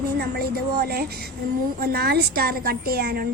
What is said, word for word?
ഇനി നമ്മൾ ഇതുപോലെ നാല് സ്റ്റാർ കട്ട് ചെയ്യാനുണ്ട്.